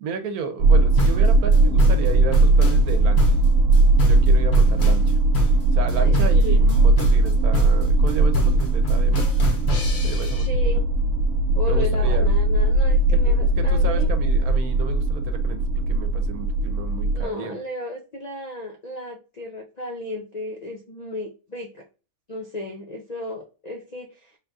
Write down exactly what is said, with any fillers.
Mira que yo, bueno, si yo hubiera plata, me gustaría ir a esos planes de lancha. Yo quiero ir a montar lancha. O sea, lancha y motocicleta. ¿Cómo se llama esa motocicleta de mar? Sí. O me gustaría. No, no, no, es que, me, es que tú sabes que a mí, a mí no me gusta la tierra caliente porque me parece un clima muy caliente. No, Leo, es que la, la tierra caliente es muy rica. No sé, eso es que